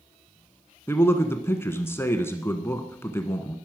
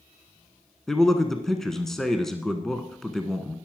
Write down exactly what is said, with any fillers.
They will look at the pictures and say it is a good book, but they won't